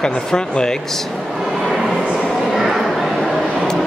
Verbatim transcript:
On the front legs.